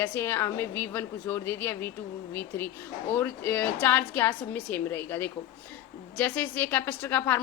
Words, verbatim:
जैसे हमें we one कुछ और दे दिया, वी टू वी थ्री, और चार्ज क्या सब में सेम रहेगा। देखो जैसे इस कैपेसिटर का फार्मूला